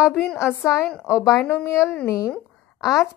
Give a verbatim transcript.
have been assigned a binomial name as